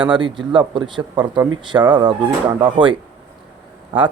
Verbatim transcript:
येणारी जिल्हा परिषद प्राथमिक शाळा राजुरी तांडा होय। आज